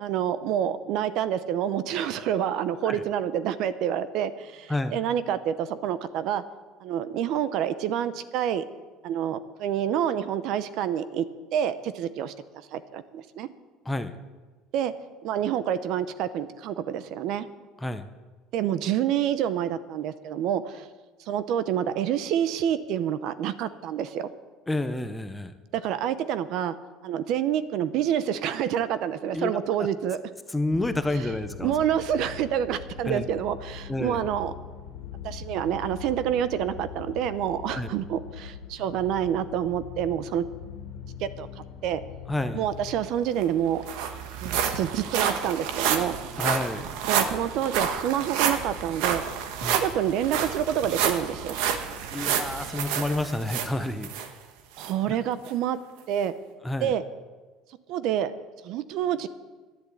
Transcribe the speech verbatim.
あの、もう泣いたんですけども、もちろんそれはあの法はい。律なのでダメって言われて、で、はい。何かっていうとそこの方があの日本から一番近いあの国の日本大使館に行って手続きをしてくださいって言われたんですね。はい。で、ま、日本から一番近い国って韓国ですよね。はい。で、もうじゅうねん以上前だったんですけども、その当時まだ LCC っていうものがなかったんですよ。ええええええええ。だから空いてたのが、あの全日空のビジネスしか空いてなかったんですね、そいや、れも当日。すすんごい高いんじゃないですか？ものすごい高かったんええ。ですけども、えもうあえ。の、私にはね、あの選択の余地がなかったので、もうはい。あのしょうがないなと思って、もうそのチケットを買って、はい。もう私はその時点でもう、ずずっと泣いてたんですけども、はい。で、その当時はスマホがなかったので、はい。家族に連絡することができないんですよ。いや、それも困りましたね、かなり。これが困って、はい。で、そこで、その当時